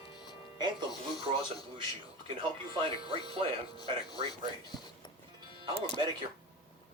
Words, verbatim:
Anthem Blue Cross and Blue Shield can help you find a great plan at a great rate. Our Medicare